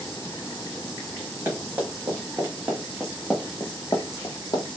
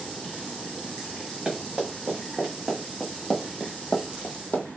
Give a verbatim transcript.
(no speech)